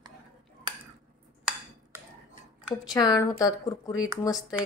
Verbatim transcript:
खूप छान होतात, कुरकुरीत मस्त.